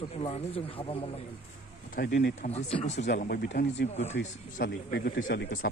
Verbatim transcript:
लानानै जों हाबा मावनांगोन। नाथाय दिनै थामजिसे बोसोर जालांबाय बिथांनि जि गोथैसालि बे गोथैसालिखौ